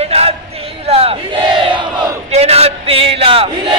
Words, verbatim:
Kenatila! Kenatila!